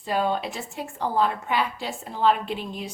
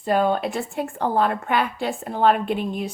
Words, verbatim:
So it just takes a lot of practice and a lot of getting used